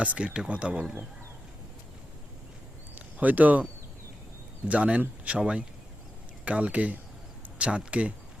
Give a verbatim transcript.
আজকে একটা কথা বলবো। হয়তো জানেন সবাই কালকে চাঁদকে